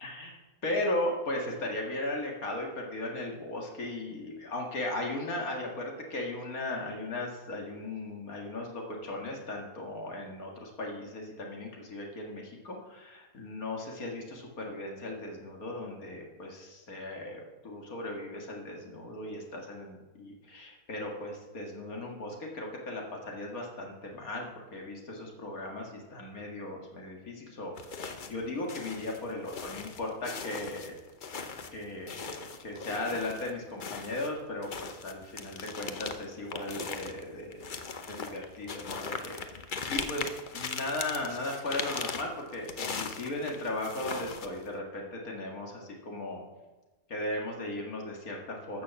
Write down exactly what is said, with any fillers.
Pero, pues, estaría bien alejado y perdido en el bosque y aunque hay una hay acuérdate que hay una hay unas hay un hay unos locochones tanto en otros países y también inclusive aquí en México. No sé si has visto Supervivencia al desnudo, donde, pues, eh, tú sobrevives al desnudo y estás en y pero, pues, desnudo en un bosque, creo que te la pasarías bastante mal, porque he visto esos programas y están medios medio difíciles. O yo digo que me iría por el otro, no importa que que que sea delante de mis compañeros, pero, pues, al final de cuentas es igual de de de divertido, ¿no? De que y, pues, nada nada fuera de lo normal, porque inclusive en el trabajo donde estoy, de repente tenemos así como que debemos de irnos de cierta forma